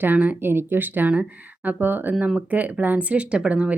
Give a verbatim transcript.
ഇഷ്ടമാണ്, എനിക്കും ഇഷ്ടമാണ്. അപ്പോൾ നമുക്ക് പ്ലാന്റ്സിൽ ഇഷ്ടപ്പെടുന്ന പോലെ